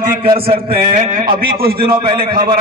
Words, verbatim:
कर सकते हैं। अभी कुछ दिनों पहले खबर